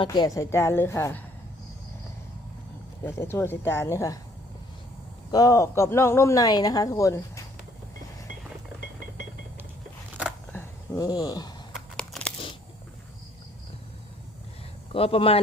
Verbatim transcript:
แกะใส่จานเลยค่ะแกะใส่ถ้วยใส่จานเลยค่ะก็กรอบนอกนุ่มในนะคะทุกคนนี่ก็ประมาณ